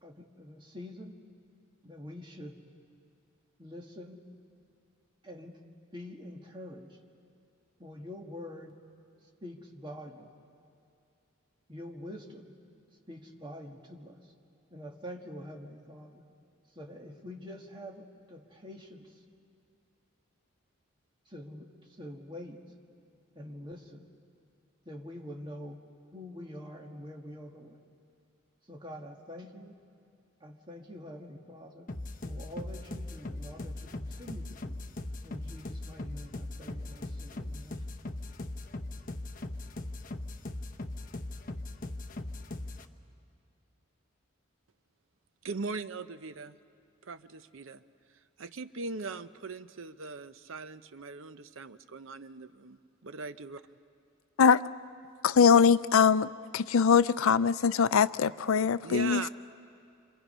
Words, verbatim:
a, a season that we should listen and be encouraged, for your word speaks volume. Your wisdom speaks volume to us. And I thank you, Heavenly Father, so that if we just have the patience to, to wait and listen, that we will know who we are and where we are going. So God, I thank you. I thank you, Heavenly Father, for all that you do and all that you continue to do. In Jesus' mighty name, I pray and I say amen. Good morning, Elder Vita, Prophetess Vita. I keep being um, put into the silence room. I don't understand what's going on in the room. What did I do wrong? Uh, Cleone, um, could you hold your comments until after the prayer, please? Yeah.